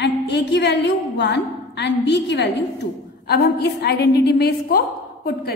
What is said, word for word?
And ए की value one and B की value to. अब हम इस आइडेंटिटी में इसको पुट करें।